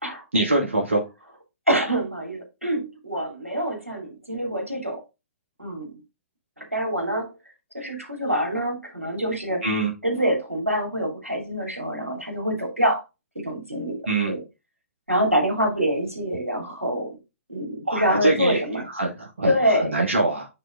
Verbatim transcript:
你说，你说，说。不好意思，我没有像你经历过这种，嗯，但是我呢，就是出去玩呢，可能就是嗯。跟自己的同伴会有不开心的时候，然后他就会走掉，这种经历，嗯。对。然后打电话不联系，然后，嗯，不知道哇，他这个也做什么。也很很很对。难受啊。